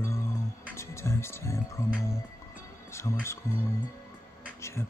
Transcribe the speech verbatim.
two times ten promo, summer school, chapter